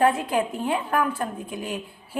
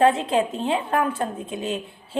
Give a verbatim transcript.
सीता जी कहती हैं रामचंद्र जी के लिए,